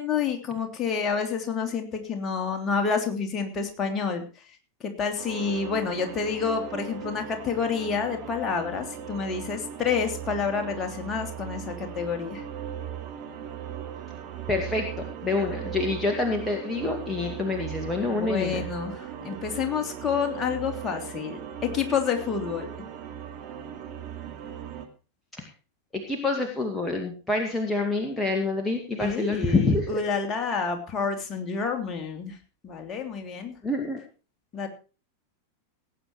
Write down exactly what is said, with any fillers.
Y como que a veces uno siente que no, no habla suficiente español. ¿Qué tal si, bueno, yo te digo, por ejemplo, una categoría de palabras y tú me dices tres palabras relacionadas con esa categoría? Perfecto, de una. Yo- y yo también te digo y tú me dices, bueno, una y una. Bueno, empecemos con algo fácil. Equipos de fútbol. Equipos de fútbol, Paris Saint-Germain, Real Madrid y Barcelona. Y, ulala, Paris Saint-Germain. Vale, muy bien. Da-